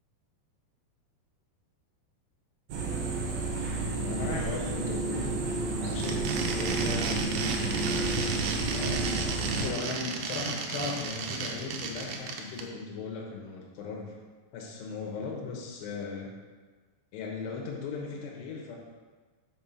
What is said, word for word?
بصراحة تعرف أنا نسيت أنا قلت امبارح عشان كده كنت بقول لك إنه القرار حاسس إن هو غلط، بس آه، يعني لو أنت بتقول إن في تغيير